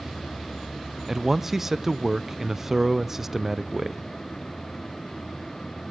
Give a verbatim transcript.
At once he set to work in a thorough and systematic way.